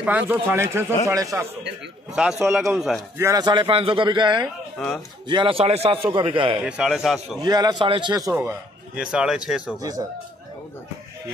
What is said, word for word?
पाँच सौ साढ़े छह सौ साढ़े सात सौ सात सौ वाला कौन सा है? ये वाला साढ़े पाँच सौ का बिका है। हाँ। ये वाला साढ़े सात सौ का बिका है। ये साढ़े सात सौ। ये वाला साढ़े छह सौ होगा। ये साढ़े छह सौ। जी सर।